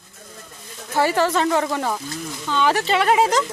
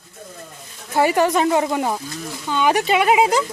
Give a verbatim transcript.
Five thousand ವರ್ಗುನು. ಅದು ಕೆಳಗಡೆದು